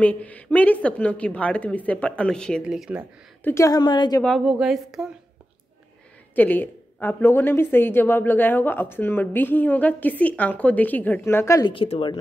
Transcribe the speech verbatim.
में मेरे सपनों की भारत विषय पर अनुच्छेद लिखना। तो क्या हमारा जवाब होगा इसका? चलिए, आप लोगों ने भी सही जवाब लगाया होगा, ऑप्शन नंबर बी ही होगा, किसी आंखों देखी घटना का लिखित वर्णन।